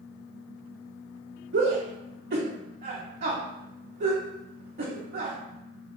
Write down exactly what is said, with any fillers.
(no speech)